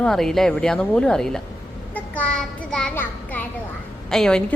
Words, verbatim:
അറിയില്ല, എവിടെയാന്ന് പോലും അറിയില്ല. അയ്യോ എനിക്ക്